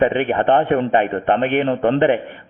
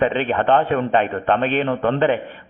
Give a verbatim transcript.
ಕರ್ತರಿಗೆ ಹತಾಶೆ ಉಂಟಾಯಿತು. ತಮಗೇನು ತೊಂದರೆ